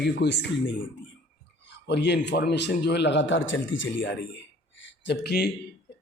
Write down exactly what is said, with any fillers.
की कोई स्किल नहीं होती है और ये इन्फॉर्मेशन जो है लगातार चलती चली आ रही है, जबकि